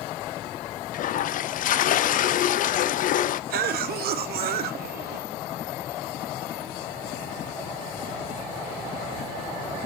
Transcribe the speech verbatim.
(no speech)